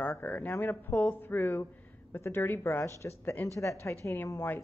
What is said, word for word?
darker. Now I'm going to pull through with the dirty brush just the, into that titanium white